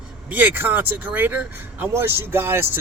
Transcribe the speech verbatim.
be a content creator. I want you guys to